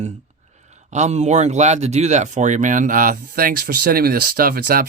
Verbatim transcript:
I'm more than glad to do that for you, man. Uh, thanks for sending me this stuff. It's absolutely